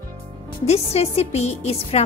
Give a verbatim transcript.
This recipe is from